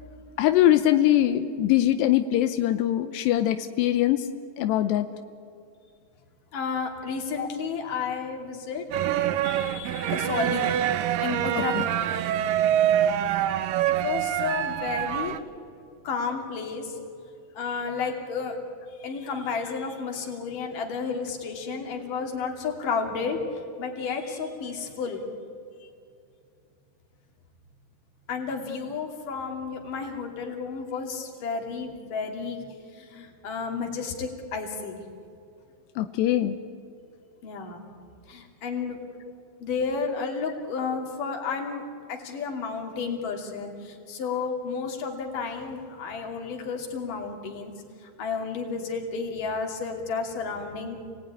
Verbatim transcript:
Have you recently visited any place you want to share the experience about that? Uh, recently, I visit Kasoli in Uttarakhand. It was a very calm place, uh, like uh, in comparison of Mussoorie and other hill station. It was not so crowded, but yet so peaceful. And the view from my hotel room was very, very uh, majestic. I see. Okay. Yeah, and there uh, look uh, for I'm actually a mountain person, so most of the time I only goes to mountains. I only visit areas uh, which are surrounding